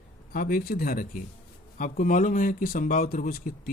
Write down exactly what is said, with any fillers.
आप एक चीज़ ध्यान रखिए, आपको मालूम है कि समबाहु त्रिभुज की